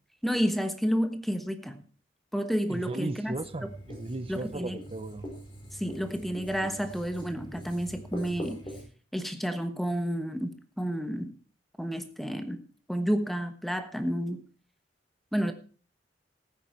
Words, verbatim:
No, y sabes que, lo, que es rica. Por eso te digo, Es lo que es grasa, deliciosa, lo, es lo que deliciosa, lo que te tiene, aseguro. sí, lo que tiene grasa, todo eso. Bueno, acá también se come el chicharrón con, con, con este, con yuca, plátano. Bueno,